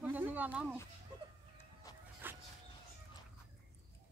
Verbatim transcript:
Porque se ganamos.